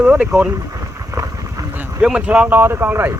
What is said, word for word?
lứa để cồn dương mình long đo tới con này